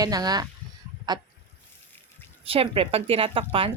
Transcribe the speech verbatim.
Yan na nga. At syempre, pag tinatakpan,